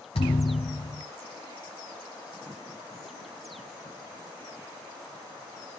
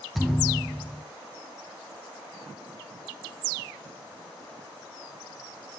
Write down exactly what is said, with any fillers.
(no speech)